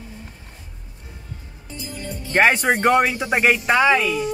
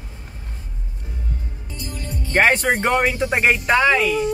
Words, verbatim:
Guys, we're going to Tagaytay.